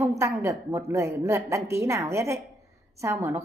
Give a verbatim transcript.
không tăng được một lượt đăng ký nào hết ấy. Sao mà nó